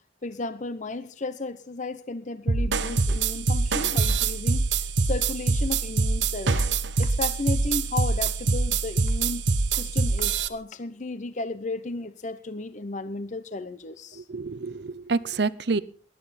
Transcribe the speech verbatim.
For example, mild stress or exercise can temporarily boost immune function by increasing circulation of immune cells. It's fascinating how adaptable the immune system is, constantly recalibrating itself to meet environmental challenges. Exactly.